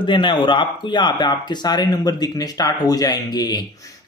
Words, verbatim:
देना है और आपको यहाँ पे आपके सारे नंबर दिखने स्टार्ट हो जाएंगे।